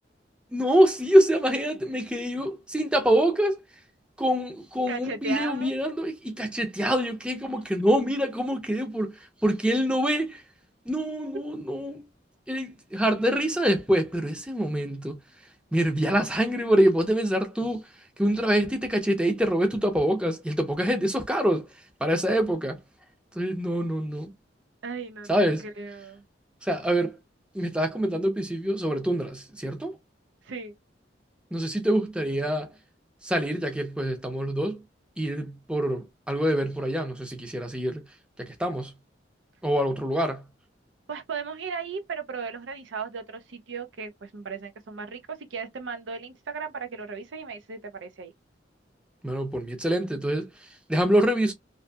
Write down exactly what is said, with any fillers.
No, sí, o sea, imagínate, me quedé yo sin tapabocas, con, con un video Cacheteado. mirando y, y cacheteado. Yo quedé como que no, mira cómo quedé, por, porque él no ve. No, no, no. Eh, Hard de risa después, pero ese momento me hervía la sangre porque vos te pensar tú que un travesti te cachetea y te robe tu tapabocas. Y el tapabocas es de esos caros para esa época. Entonces, no, no, no. Ay, no te ¿Sabes? creo. O sea, a ver, me estabas comentando al principio sobre tundras, ¿cierto? Sí. No sé si te gustaría salir, ya que pues estamos los dos, ir por algo de ver por allá. No sé si quisieras ir, ya que estamos, o a otro lugar. Pues podemos ir ahí, pero probé los granizados de otro sitio que pues me parecen que son más ricos. Si quieres te mando el Instagram para que lo revises y me dices si te parece ahí. Bueno, por mí excelente. Entonces, déjame lo reviso